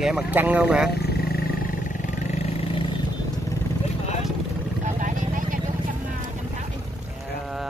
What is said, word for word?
Nghe mặt trăng không nè.